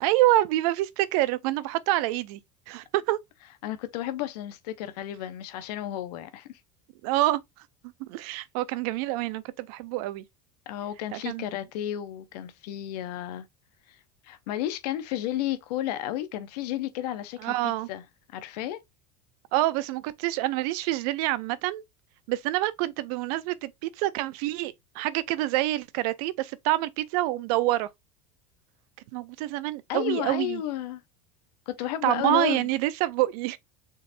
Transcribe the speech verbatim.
ايوه بيبقى في ستيكر كنت بحطه على ايدي. انا كنت بحبه عشان الستيكر غالبا، مش عشانه هو يعني. اه هو كان جميل قوي، انا كنت بحبه قوي. اه، وكان لا في كان. كاراتيه، وكان في آه، ماليش، كان في جيلي كولا قوي، كان في جيلي كده على شكل اه بيتزا، عارفاه؟ اه بس ما كنتش انا ماليش في الجيلي عامه. بس انا بقى كنت بمناسبه البيتزا كان في حاجه كده زي الكاراتيه بس بطعم البيتزا ومدوره، كانت موجوده زمان قوي ايوه قوي. ايوه، كنت بحبه قوي اللي طعمها هو. يعني لسه في بقي.